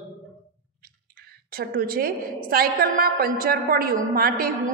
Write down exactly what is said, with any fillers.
छठ्ठું છે સાયકલમાં પંચર પડ્યું માટે હું